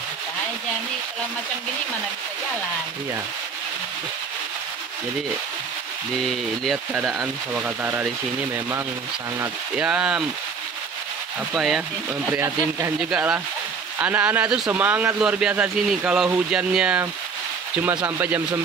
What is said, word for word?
Bisa aja nih kalau macam gini mana bisa jalan. Iya. Jadi dilihat keadaan sawah Kaltara di sini memang sangat ya apa ya memprihatinkan juga lah. Anak-anak tuh semangat luar biasa sini kalau hujannya cuma sampai jam sembilan.